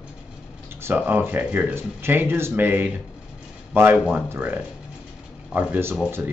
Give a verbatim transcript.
So, okay, here it is. Changes made by one thread are visible to the